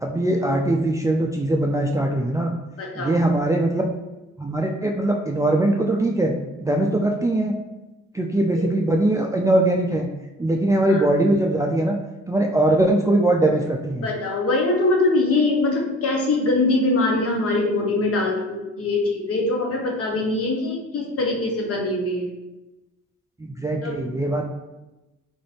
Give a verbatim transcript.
अब ये आर्टिफिशियल जो चीज़ें बनना स्टार्ट हुई ना, ये हमारे मतलब हमारे मतलब इन्वायरमेंट को तो ठीक है डैमेज तो करती हैं, क्योंकि ये बेसिकली बनी इनऑर्गेनिक है, लेकिन ये हमारी हाँ बॉडी में जब जाती है ना तो हमारे ऑर्गन्स को भी बहुत डैमेज करती हैं। बताओ, वही ना। तो मतलब ये मतलब कैसी गंदी बीमारियां हमारी बॉडी में डाल देती है ये चीजें, जो हमें पता भी नहीं है कि किस तरीके से बनी हुई है। एग्जैक्टली मतलब exactly, ये बात